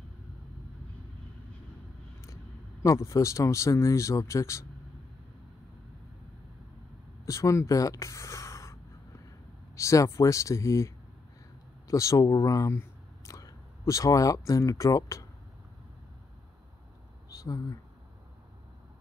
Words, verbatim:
Not the first time I've seen these objects. This one about southwest of here, I saw um, was high up, then it dropped. So